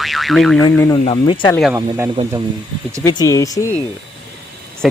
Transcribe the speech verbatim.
నేను నేను నమ్మించాలి కదా మమ్మీ, దాన్ని కొంచెం పిచ్చి పిచ్చి చేసి